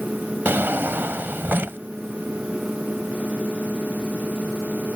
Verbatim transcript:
(no speech)